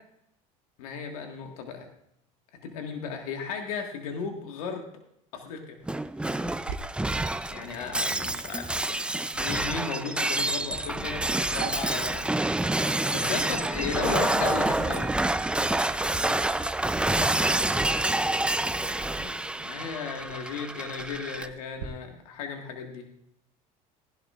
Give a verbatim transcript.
ما هي بقى النقطة بقى؟ هتبقى مين بقى؟ هي حاجة في جنوب غرب أفريقيا. يعني أنا مش عارف مين موجود في جنوب غرب أفريقيا. هي نيجيريا يا نيجيريا يا غانا، حاجة من الحاجات دي.